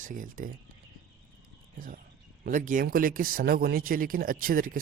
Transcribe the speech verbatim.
से खेलते हैं ऐसा, मतलब गेम को लेके सनक होनी चाहिए लेकिन अच्छे तरीके